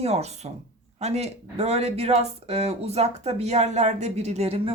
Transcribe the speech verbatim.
Hani böyle biraz e, uzakta bir yerlerde birileri mi